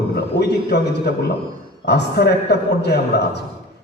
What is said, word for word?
ওই যে একটু আগে যেটা বললাম, আস্থার একটা পর্যায়ে আমরা আছি।